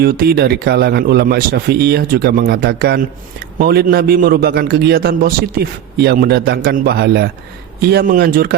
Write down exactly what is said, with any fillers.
Suyuti dari kalangan ulama Syafi'iyah juga mengatakan Maulid Nabi merupakan kegiatan positif yang mendatangkan pahala. Ia menganjurkan